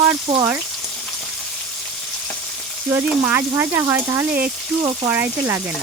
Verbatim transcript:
হওয়ার পর যদি মাছ ভাজা হয় তাহলে একটুও কড়াইতে লাগে না।